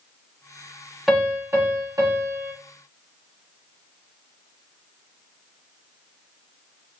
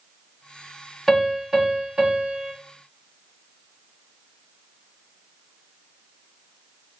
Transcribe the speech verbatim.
(no speech)